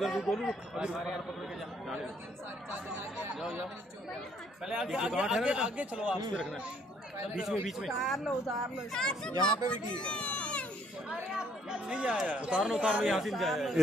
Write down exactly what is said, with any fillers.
पहले आगे आगे आगे आगे चलो आप रखना बीच में बीच में उतार लो उतार लो यहाँ पे भी ठीक है नहीं आया उतार लो उतार लो यहाँ से नहीं जाएगा।